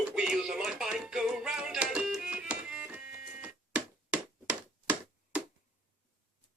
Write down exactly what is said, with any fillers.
Wheels on my bike go round and